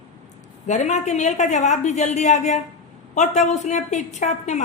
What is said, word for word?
गरिमा के मेल का जवाब भी जल्दी आ गया और तब उसने अपनी इच्छा अपने